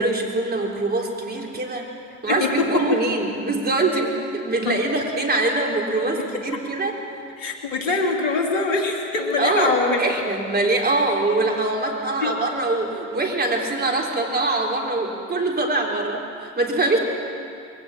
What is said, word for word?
يشوفونا ميكروباص كبير كده معرفش بيكون منين، بس ده انت بتلاقيه داخلين علينا ميكروباص كبير كده وبتلاقي الميكروباص ده مليان عوامات احنا مليان اه والعوامات طالعه بره واحنا نفسنا راسنا طالعه بره وكله طالع بره ما تفهميش